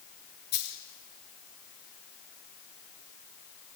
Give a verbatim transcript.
(no speech)